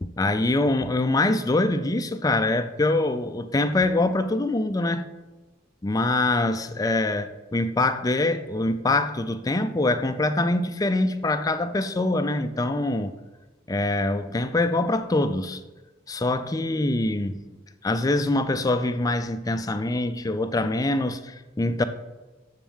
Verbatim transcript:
Aí o, o mais doido disso, cara, é porque o, o tempo é igual para todo mundo, né? Mas é, o impacto dele, o impacto do tempo é completamente diferente para cada pessoa, né? Então, é, o tempo é igual para todos. Só que às vezes uma pessoa vive mais intensamente, outra menos.